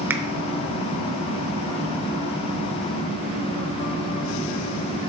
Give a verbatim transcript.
(no speech)